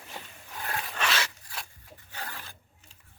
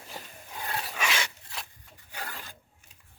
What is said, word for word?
(no speech)